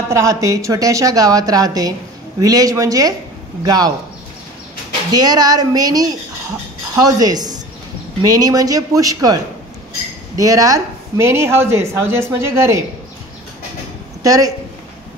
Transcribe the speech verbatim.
राहते, छोट्याशा गावात राहते. विलेज म्हणजे गाव. There R many हाऊजेस. मेनी म्हणजे पुष्कळ. There R many हाऊजेस. हाऊजेस म्हणजे घरे. तर